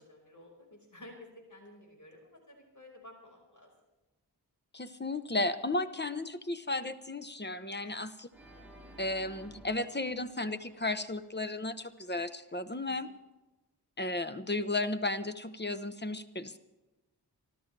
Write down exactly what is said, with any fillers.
Dönemleri olduğum için her mesleği kendim gibi görüyorum ama tabii ki böyle de bakmamak lazım. Kesinlikle ama kendini çok iyi ifade ettiğini düşünüyorum. Yani aslı emm, evet, hayırın sendeki karşılıklarını çok güzel açıkladın ve, eee, duygularını bence çok iyi özümsemiş birisin.